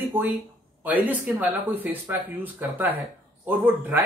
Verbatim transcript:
कोई oily skin वाला कोई फेस पैक यूज करता है और वो ड्राई